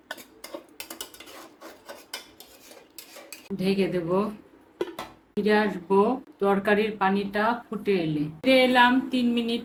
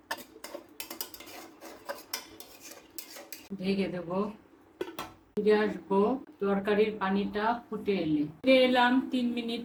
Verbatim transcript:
ঢেকে দেব। ফিরে আসবো তরকারির পানিটা ফুটে এলে। ফিরে এলাম তিন মিনিট